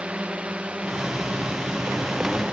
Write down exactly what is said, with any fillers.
(no speech)